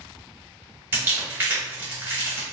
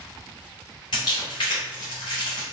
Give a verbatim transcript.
(no speech)